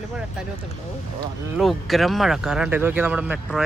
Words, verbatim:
നല്ല ഉഗ്രം മഴക്കാറുണ്ട്. ഇതൊക്കെ നമ്മുടെ മെട്രോ